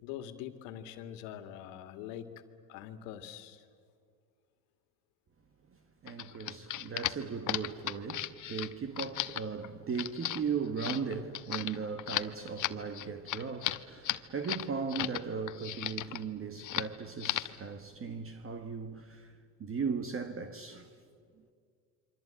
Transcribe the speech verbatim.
Those deep connections are uh, like anchors. Anchors. That's a good word for it. They keep up. Uh, they keep you grounded when the tides of life get rough. Have you found that uh, cultivating these practices has changed how you view setbacks?